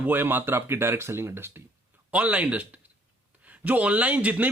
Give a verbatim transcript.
वो है मात्र आपकी direct selling industry, online industry. जो ऑनलाइन जितने